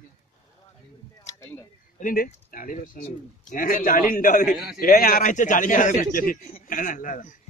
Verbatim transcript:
ചളി പ്രശ്നം ചളി ഉണ്ടോ ഏ ഞായറാഴ്ച ചളി നല്ലതാ.